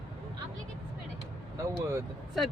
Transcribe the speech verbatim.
आपले किती स्पीड आहे? नव्वद.